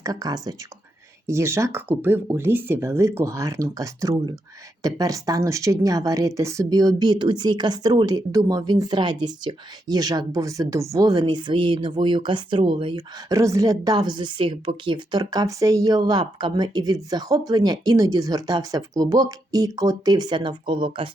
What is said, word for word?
Казочку. Їжак купив у лісі велику гарну каструлю. «Тепер стану щодня варити собі обід у цій каструлі», – думав він з радістю. Їжак був задоволений своєю новою каструлею, розглядав з усіх боків, торкався її лапками і від захоплення іноді згортався в клубок і котився навколо каструлі.